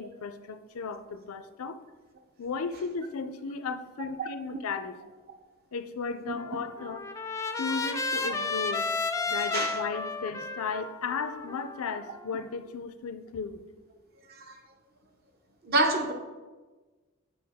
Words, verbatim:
infrastructure of the bus stop, voice is essentially a filtering mechanism. It's what the author chooses to ignore that defines their style as much as what they choose to include. That's